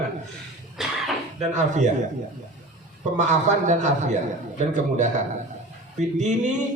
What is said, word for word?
dan afiat, pemaafan dan afiat dan kemudahan. Fid dini